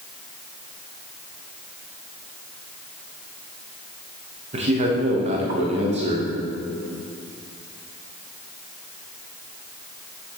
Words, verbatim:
But he had no adequate answer.